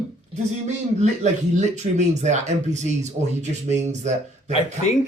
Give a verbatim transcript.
Does he mean li like he literally means they are N P Cs, or he just means that? I think